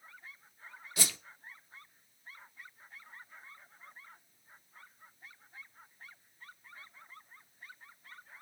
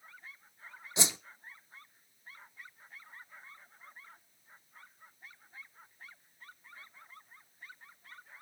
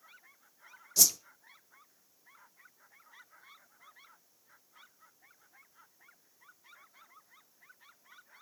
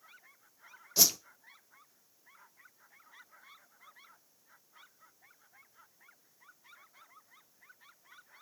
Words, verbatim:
(no speech)